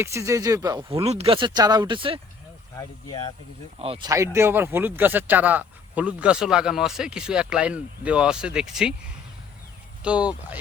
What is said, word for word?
দেখছি যে যে হলুদ গাছের চারা উঠেছে, ও সাইড দিয়ে আবার হলুদ গাছের চারা, হলুদ গাছও লাগানো আছে, কিছু এক লাইন দেওয়া আছে দেখছি। তো